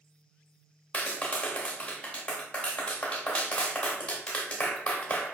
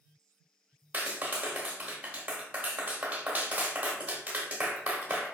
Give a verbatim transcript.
(no speech)